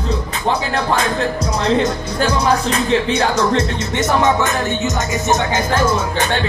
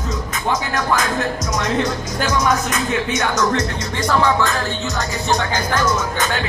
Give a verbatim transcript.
Walk in the party, hip, come on, hip. Step on my shit, you get beat out the rip. You bitch on my brother, leave you like a shit. I can't stay with her, baby.